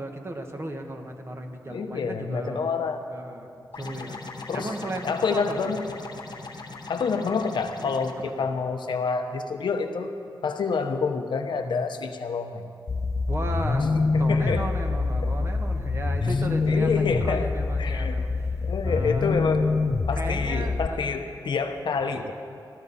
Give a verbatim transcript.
kita udah seru ya kalau ngatain orang yang jago main kan juga ngatain orang. Terus selain aku ingat aku ingat banget kan kalau kita mau sewa di studio itu pasti lagu pembukanya ada Sweet Shallow Man. Wah, toneno neno toneno ya itu itu udah biasa gitu ya. Itu memang pasti pasti tiap kali